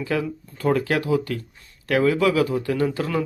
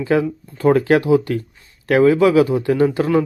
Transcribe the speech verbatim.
थोडक्यात होती त्यावेळी बघत होते. नंतर नंतर